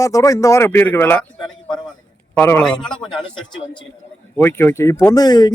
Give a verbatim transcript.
வாரத்தோட இந்த வாரம் எப்படி இருக்கு விலை? பரவாயில்ல, கொஞ்சம் அனுசரிச்சு வந்துச்சு. Okay okay. இப்போ வந்து